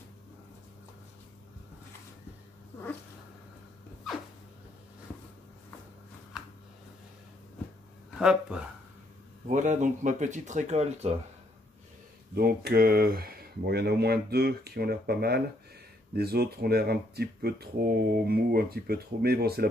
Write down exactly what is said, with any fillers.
Hop, voilà donc ma petite récolte. Donc, euh, bon, il y en a au moins deux qui ont l'air pas mal. Les autres ont l'air un petit peu trop mous, un petit peu trop... Mais bon, c'est la